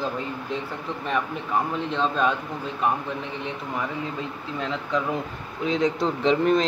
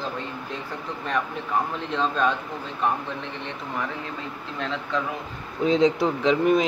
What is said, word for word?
भाई देख सकते हो मैं अपने काम वाली जगह पे आ चुका हूँ भाई काम करने के लिए। तुम्हारे लिए भाई इतनी मेहनत कर रहा हूँ और ये देखते हो गर्मी में